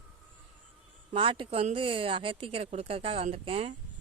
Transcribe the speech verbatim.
மாட்டுக்கு வந்து அகத்திக்கீரை கொடுக்கறதுக்காக வந்திருக்கேன்.